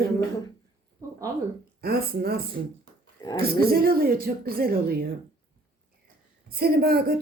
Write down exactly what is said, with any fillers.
Alın. Alsın alsın. Kız güzel oluyor, çok güzel oluyor. Seni bana götür.